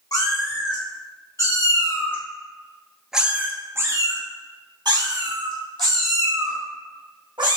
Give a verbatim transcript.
(no speech)